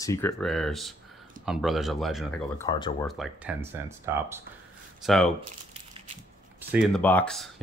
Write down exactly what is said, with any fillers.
secret rares on Brothers of Legend. I think all the cards are worth like ten cents tops. So see you in the box.